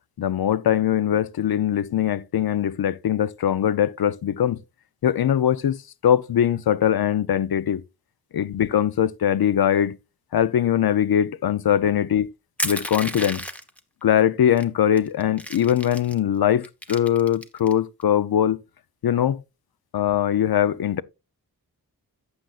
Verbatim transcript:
The more time you invest in listening, acting, and reflecting, the stronger that trust becomes. Your inner voices stops being subtle and tentative. It becomes a steady guide, helping you navigate uncertainty with confidence, clarity, and courage. And even when life uh, throws curveball, you know uh, you have inter-